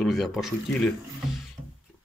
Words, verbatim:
Друзья, пошутили.